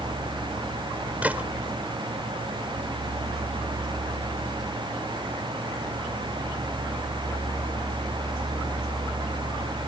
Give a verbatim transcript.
(no speech)